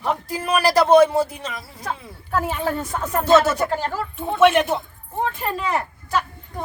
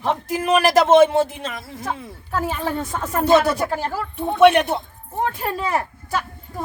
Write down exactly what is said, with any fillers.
हम तीनों ने दबो मोदीना कनिया लगे सन दो दो कनिया को तू पहले दो उठ ने